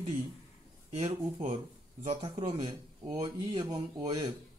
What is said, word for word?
D এর উপর যথাক্রমে ও ই এবং ও এফ